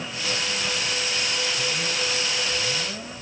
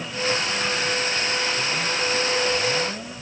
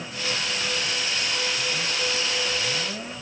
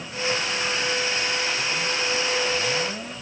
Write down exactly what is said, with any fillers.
(no speech)